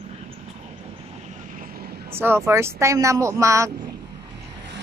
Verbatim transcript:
So, first time na mo mag